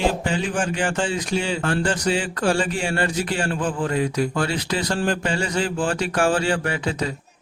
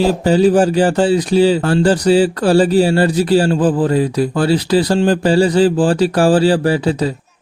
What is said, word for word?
पहली बार गया था, इसलिए अंदर से एक अलग ही एनर्जी की अनुभव हो रही थी और स्टेशन में पहले से ही बहुत ही कांवरिया बैठे थे।